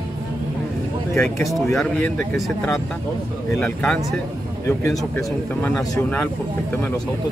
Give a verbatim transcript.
que hay que estudiar bien de qué se trata, el alcance. Yo pienso que es un tema nacional porque el tema de los autos